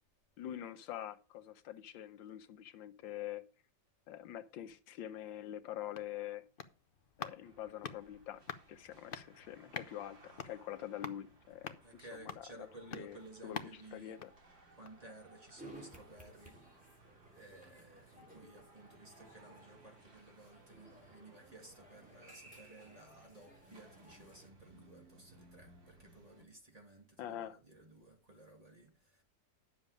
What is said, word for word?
lui non sa cosa sta dicendo, lui semplicemente eh, mette insieme le parole eh, in base a una probabilità che siano messe insieme, che è più alta, calcolata da lui. Cioè, Anche insomma, c'era da, quel, che, quell'esempio di quante R ci sono Strawberry, eh, in cui appunto, visto che la maggior parte delle volte veniva chiesto per sapere la doppia, ti diceva sempre due al posto di tre, perché probabilisticamente ti uh-huh. doveva dire due, quella roba lì.